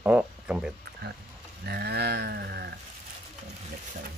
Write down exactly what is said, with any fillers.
Oh, kempit. Nah, kempit saya.